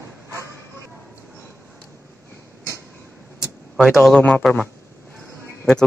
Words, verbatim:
Pakita ko ito mga parma. Ito